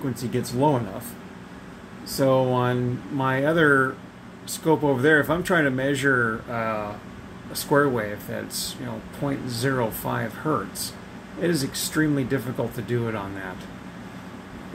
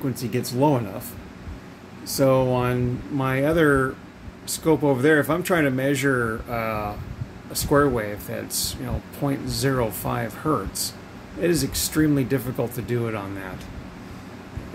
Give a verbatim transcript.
frequency gets low enough. So on my other scope over there, if I'm trying to measure uh, a square wave that's, you know, zero point zero five hertz, it is extremely difficult to do it on that.